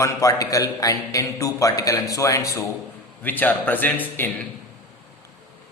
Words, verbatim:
one particle and N two particle and so and so, which are present in